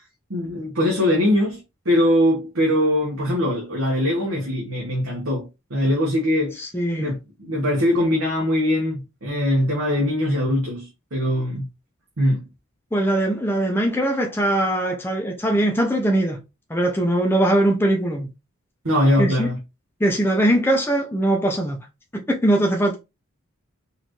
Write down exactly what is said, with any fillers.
Ujú. Pues eso de niños, pero, pero por ejemplo, la de Lego me, fli- me, me encantó. La de Lego sí que Sí, me, me pareció que combinaba muy bien eh, el tema de niños y adultos, pero mm, pues la de, la de Minecraft está, está, está bien, está entretenida. A ver, tú no, no vas a ver un película. no, yo, Que si, claro. que si la ves en casa, no pasa nada. No te hace falta.